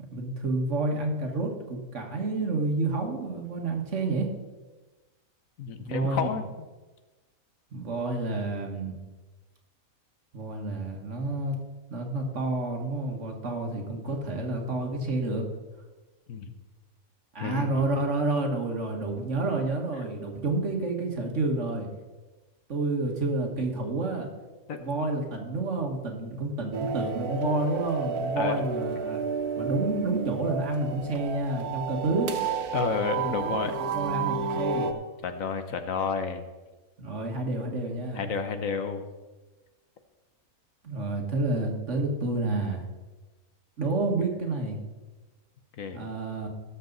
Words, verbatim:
Bình thường voi ăn cà rốt, củ cải rồi dưa hấu, voi nào ăn tre nhỉ? Em Voi khó. voi là voi là nó nó nó to đúng không? Voi to thì cũng có thể là to cái xe được. Ừ. À rồi rồi rồi rồi rồi rồi đủ nhớ rồi nhớ rồi đủ trúng cái cái cái sở trường rồi. Tôi hồi xưa là kỳ thủ á. Voi là tịnh đúng không? Tịnh con tịnh cũng tượng là con voi đúng không? Voi À, mà, mà đúng đúng chỗ là nó ăn con xe nha, trong cờ tướng ờ đúng rồi. voi ăn con xe. Chuẩn rồi, chuẩn rồi. Rồi hai đều hai đều nha. Hai đều, hai đều. Rồi thế là tới lượt tôi nè. Đố không biết cái này. Ok. Ờ,